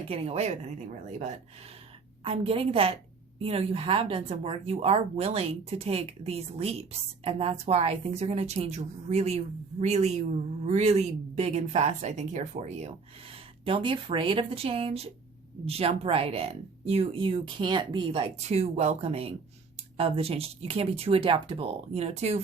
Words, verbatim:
getting away with anything really, but I'm getting that, you know, you have done some work. You are willing to take these leaps. And that's why things are going to change really, really, really big and fast, I think, here for you. Don't be afraid of the change. Jump right in. You, you can't be like too welcoming of the change. You can't be too adaptable, you know, too